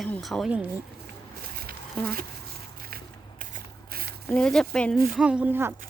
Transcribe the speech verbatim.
ของเขาอย่างนี้นะอันนี้ก็จะเป็นห้องคนขับ